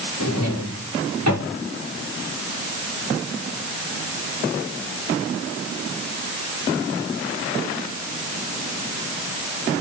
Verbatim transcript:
(no speech)